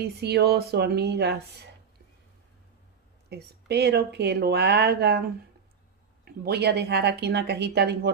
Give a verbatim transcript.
Delicioso, amigas. Espero que lo hagan. Voy a dejar aquí en la cajita de información